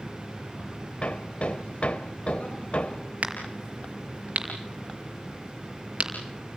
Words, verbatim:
(no speech)